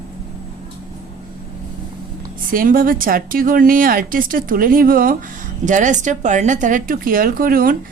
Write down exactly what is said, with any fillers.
সেমভাবে চারটি ঘর নিয়ে আর্টিস্টটা তুলে নিব। যারা স্টেপ পারে না তারা একটু খেয়াল করুন,